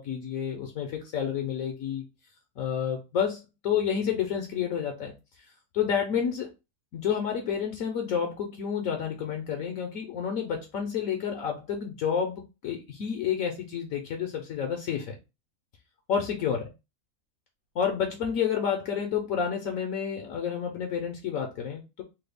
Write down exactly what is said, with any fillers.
कीजिए, उसमें fix salary मिलेगी। अ, बस तो यहीं से डिफ़रेंस क्रिएट हो जाता है। तो दैट मीन्स जो हमारे पेरेंट्स हैं वो जॉब को क्यों ज़्यादा रिकमेंड कर रहे हैं क्योंकि उन्होंने बचपन से लेकर अब तक जॉब ही एक ऐसी चीज़ देखी है जो सबसे ज़्यादा सेफ़ है और सिक्योर है। और बचपन की अगर बात करें तो पुराने समय में अगर हम अपने पेरेंट्स की बात करें तो